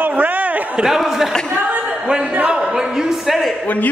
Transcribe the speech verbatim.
red. That was, that was when, no, when you said it, when you